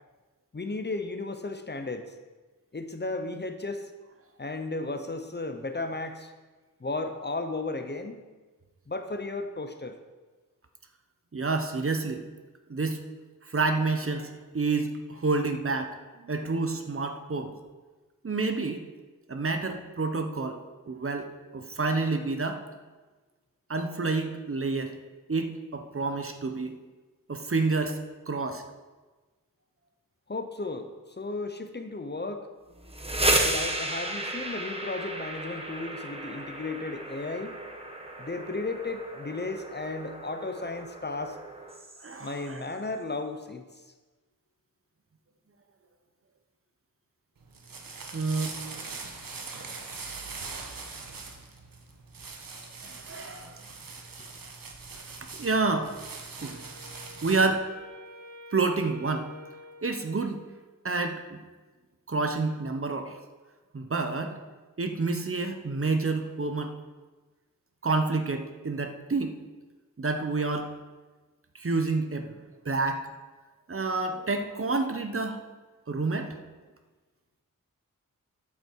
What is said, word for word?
We need a universal standards. It's the V H S and versus uh, Betamax war all over again, but for your toaster. Yeah, seriously. This fragmentations is holding back a true smartphone. Maybe a matter protocol will finally be the unflying layer. It a promise to be. A fingers crossed. Hope so. So shifting to work, like have you seen the new project management tools with the integrated A I? They predicted delays and auto science tasks. My manner loves it. Yeah, we are floating one. It's good at crossing number of, but it misses a major human conflict in the team that we are accusing a black uh, tech can't read the roommate.